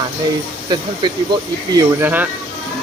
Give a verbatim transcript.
ในเซ็นทรัลเฟสติวัลอีทวิวนะฮะ